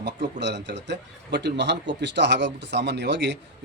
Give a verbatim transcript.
ಮಕ್ಕಳು ಕೂಡ ಅಂತ ಹೇಳುತ್ತೆ. ಬಟ್ ಇಲ್ಲಿ ಮಹಾನ್ ಕೋಪಿಷ್ಟ, ಹಾಗಾಗ್ಬಿಟ್ಟು ಸಾಮಾನ್ಯವಾಗಿ